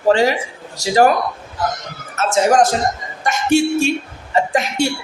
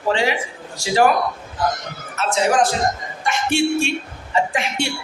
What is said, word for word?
পরে সেটাও। আচ্ছা, এবার আসেন তাহকিক কি? আর তাহকিক